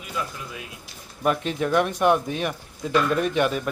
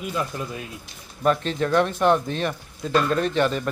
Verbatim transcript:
दस किलो देगी। बाकी जगह भी हिसाब दी आ ते डंगर भी ज्यादा